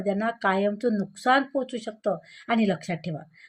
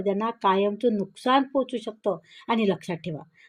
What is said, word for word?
त्यांना कायमचं नुकसान पोचू शकतं. आणि लक्षात ठेवा,